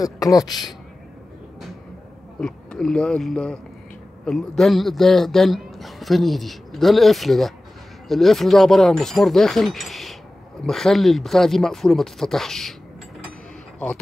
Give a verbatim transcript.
كلتش ال ال ال ده ال ده ده ال فين ايدي؟ ده القفل، ده القفل ده عباره عن مسمار داخل مخلي البتاعه دي مقفوله ما تتفتحش.